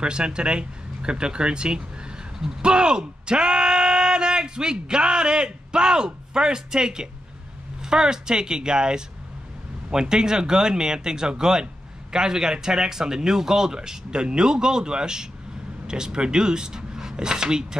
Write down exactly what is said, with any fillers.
percent today, cryptocurrency. Boom! ten X, we got it! Boom! First ticket. First ticket, guys. When things are good, man, things are good. Guys, we got a ten X on the new Gold Rush. The new Gold Rush just produced a sweet